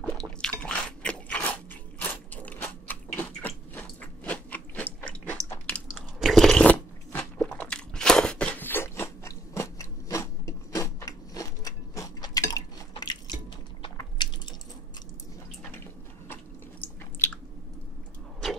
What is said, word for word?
(no speech)